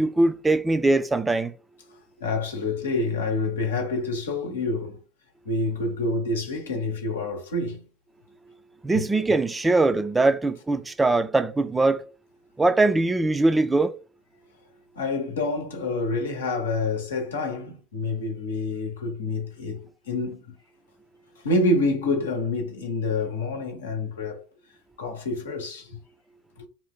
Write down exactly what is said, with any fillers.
You could take me there sometime. Absolutely, I would be happy to show you. We could go this weekend if you are free. This weekend, sure, that could start, that could work. What time do you usually go? I don't uh, really have a set time. Maybe we could meet it in. Maybe we could uh, meet in the morning and grab coffee first.